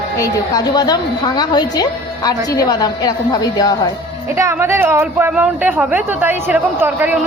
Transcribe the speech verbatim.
এই যে কাজু বাদাম ভাঙা হয়েছে আর চিনে বাদাম এরকম ভাবেই দেওয়া হয়। এটা আমাদের অল্প অ্যামাউন্টে হবে তো, তাই সেরকম তরকারি